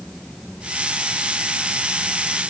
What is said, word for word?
(no speech)